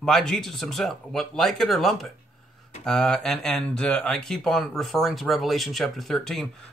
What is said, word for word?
by Jesus himself. What, like it or lump it. Uh, and and uh, I keep on referring to Revelation chapter thirteen.